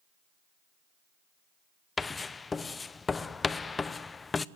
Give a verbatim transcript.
(no speech)